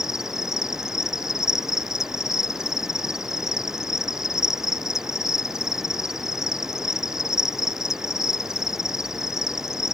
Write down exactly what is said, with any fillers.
(no speech)